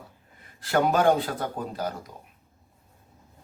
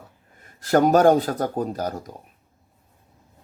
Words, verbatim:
शंभर अंशाचा कोन तयार होतो.